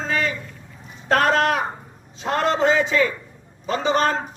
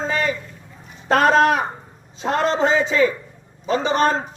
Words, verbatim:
তারা সরব হয়েছে। বন্ধুগণ,